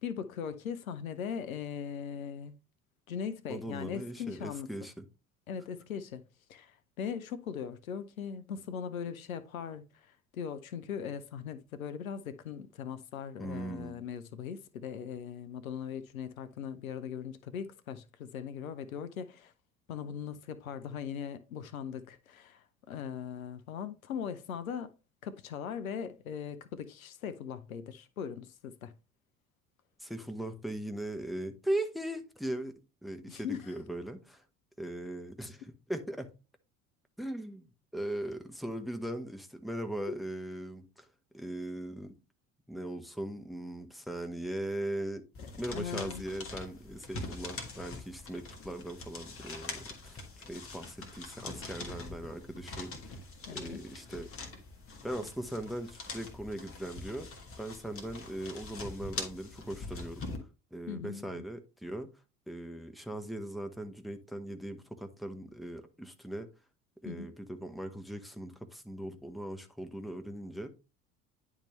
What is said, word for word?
Bir bakıyor ki sahnede eee, Cüneyt Bey, yani Odunla eski eşi, eski nişanlısı. eşi. Evet, eski eşi. Ve şok oluyor. Diyor ki nasıl bana böyle bir şey yapar diyor. Çünkü e, sahnede de böyle biraz yakın temaslar e, Hmm. mevzu bahis. Bir de e, Madonna ve Cüneyt Arkın'ı bir arada görünce tabii kıskançlık krizlerine giriyor ve diyor ki bana bunu nasıl yapar, daha yeni boşandık e, falan. Tam o esnada kapı çalar ve e, kapıdaki kişi Seyfullah Bey'dir. Buyurunuz siz de. Seyfullah Bey yine e, diye e, içeri giriyor böyle. E, e, sonra birden işte merhaba, e, e, ne olsun, Hmm, bir saniye. Merhaba Evet. Şaziye, ben Seyfullah, belki işte mektuplardan falan e, Cüneyt bahsettiyse askerden ben arkadaşıyım. E, Evet. işte ben aslında senden direkt konuya gireceğim diyor. Ben senden e, o zamanlardan beri çok hoşlanıyorum Hı e, hı. vesaire diyor. E, Şaziye de zaten Cüneyt'ten yediği bu tokatların e, üstüne Hı hı. e, bir de Michael Jackson'ın kapısında olup ona aşık olduğunu öğrenince